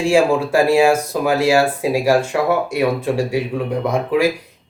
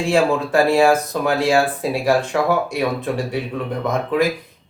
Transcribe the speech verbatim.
Syria, Mauritania, Somalia, Senegal সহ এই অঞ্চলের দেশগুলো ব্যবহার করে